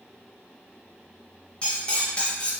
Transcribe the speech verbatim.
(no speech)